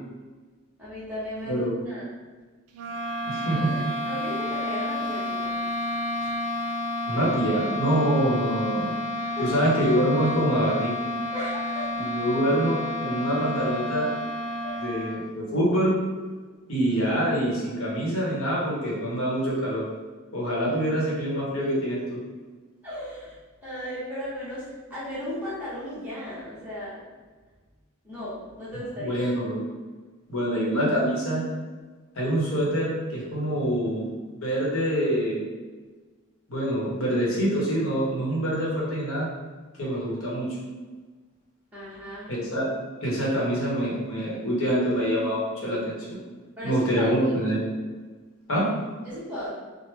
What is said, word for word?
A mí también me Pero, gusta. ¿No viste que le dieron una tía? ¿una tía? No, no, no, no. Tú sabes que yo duermo es como abanico. Yo duermo en una pantaloneta de, de fútbol y ya, y sin camisa ni nada porque no me da mucho calor. Ojalá tuviera ese clima frío que tienes tú. Ay, pero al menos, al menos un pantalón y ya. O sea, no, no te gustaría. Bueno, bueno, hay una camisa, hay un suéter que es como verde, bueno, verdecito, sí, no, no es un verde fuerte ni nada, que me gusta mucho. Ajá. Esa, esa camisa me, me, últimamente me ha llamado mucho la atención. Pero Me eso es gustaría como tener. ¿Ah? Eso es todo.